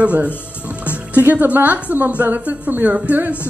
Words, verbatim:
service. To get the maximum benefit from your appearance